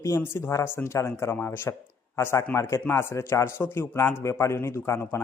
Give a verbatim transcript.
APMC દ્વારા સંચાલન કરવામાં આવે છે। આ શાક માર્કેટમાં આશરે ચારસોથી ઉપરાંત વેપારીઓની દુકાનો પણ